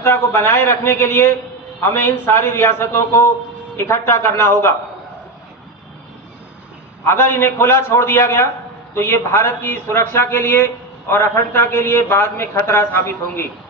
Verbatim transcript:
को बनाए रखने के लिए हमें इन सारी रियासतों को इकट्ठा करना होगा। अगर इन्हें खुला छोड़ दिया गया तो ये भारत की सुरक्षा के लिए और अखंडता के लिए बाद में खतरा साबित होंगी।